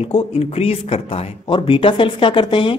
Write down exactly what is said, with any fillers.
को इंक्रीज करता है। और बीटा सेल्स क्या करते हैं,